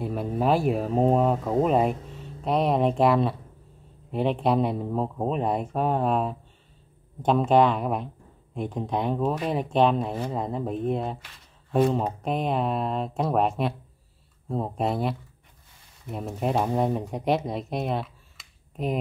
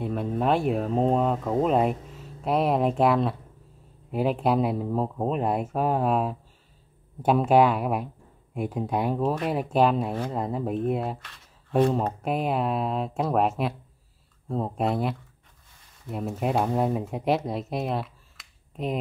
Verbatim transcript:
Thì mình mới vừa mua cũ lại cái lai cam nè. Thì lai cam này mình mua cũ lại có uh, một trăm k các bạn. Thì tình trạng của cái lai cam này là nó bị uh, hư một cái uh, cánh quạt nha, hư một kề nha. Giờ mình khởi động lên mình sẽ test lại cái uh, cái